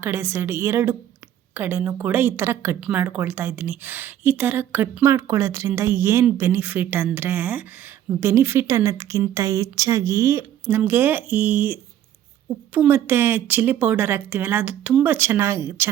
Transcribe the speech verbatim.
ಕಡೆ ಸೈಡ್ ಎರಡು ಕಡೆನೂ ಕೂಡ ಈ ಥರ ಕಟ್ ಮಾಡ್ಕೊಳ್ತಾ ಇದ್ದೀನಿ. ಈ ಥರ ಕಟ್ ಮಾಡ್ಕೊಳ್ಳೋದ್ರಿಂದ ಏನು ಬೆನಿಫಿಟ್ ಅಂದರೆ, ಬೆನಿಫಿಟ್ ಅನ್ನೋದಕ್ಕಿಂತ ಹೆಚ್ಚಾಗಿ ನಮಗೆ ಈ ಉಪ್ಪು ಮತ್ತು ಚಿಲ್ಲಿ ಪೌಡರ್ ಹಾಕ್ತೀವಲ್ಲ, ಅದು ತುಂಬ ಚೆನ್ನಾಗಿ